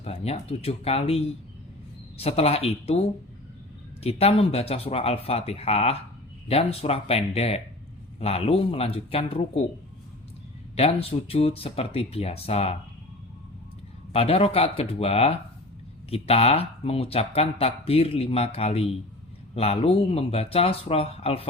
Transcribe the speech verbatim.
sebanyak tujuh kali. Setelah itu kita membaca surah Al-Fatihah dan surah pendek, lalu melanjutkan ruku dan sujud seperti biasa. Pada rakaat kedua, kita mengucapkan takbir lima kali, lalu membaca surah Al-Fatihah